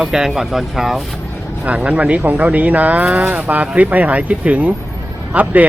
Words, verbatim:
ข้าวแกงก่อนตอนเช้าอ่างั้นวันนี้คงเท่านี้นะปาคลิปให้หายคิดถึงอัปเดต